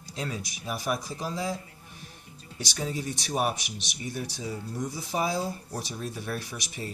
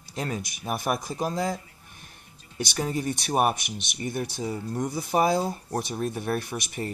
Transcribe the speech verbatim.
image. Now if I click on that, it's going to give you two options, either to move the file or to read the very first page.